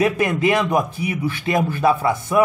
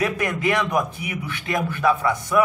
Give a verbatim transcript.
Dependendo aqui dos termos da fração,